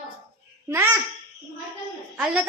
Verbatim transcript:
ના હાલ